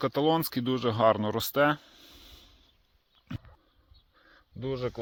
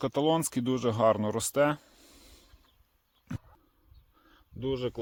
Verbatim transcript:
Каталонський дуже гарно росте. Дуже класно.